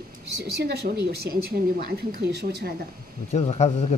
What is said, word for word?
现现在手里有闲钱，你完全可以说出来的。我就是还是这个